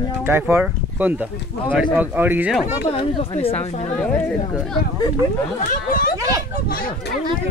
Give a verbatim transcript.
driver कोन त अगाडि अगाडि खिचेनौ अनि सामने